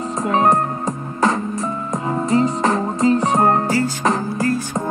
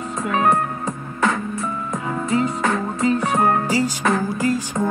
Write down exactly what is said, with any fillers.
D-smooth, D-smooth, D-smooth, D-smooth.